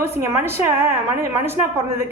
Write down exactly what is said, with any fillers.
யோசிங்க. மனுஷன் மனு மனுஷனா பிறந்ததுக்கு